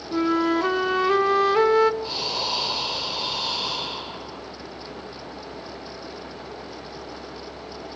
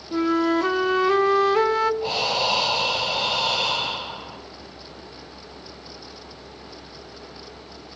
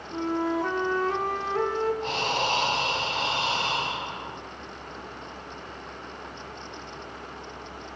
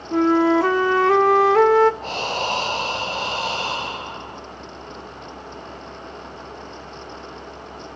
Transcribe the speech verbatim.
(no speech)